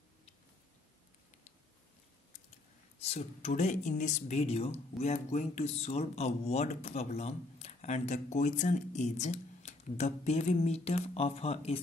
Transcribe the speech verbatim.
So today in this video we are going to solve a word problem, and the question is the perimeter of a